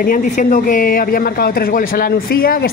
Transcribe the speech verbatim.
Venían diciendo que había marcado tres goles a la Nucía, que